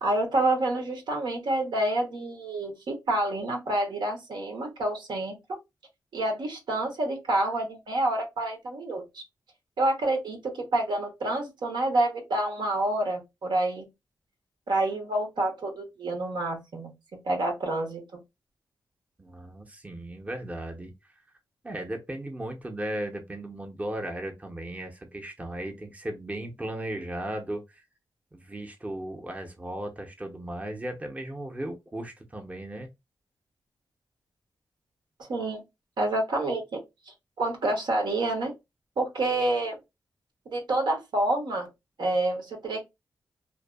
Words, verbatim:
Aí eu estava vendo justamente a ideia de ficar ali na praia de Iracema, que é o centro, e a distância de carro é de meia hora e quarenta minutos. Eu acredito que pegando o trânsito, né, deve dar uma hora por aí, para ir e voltar todo dia no máximo, se pegar trânsito. Ah, sim, é verdade. É, depende muito, de, depende muito do horário também, essa questão aí tem que ser bem planejado, visto as rotas e tudo mais, e até mesmo ver o custo também, né? Sim, exatamente. Quanto gastaria, né? Porque, de toda forma, é, você teria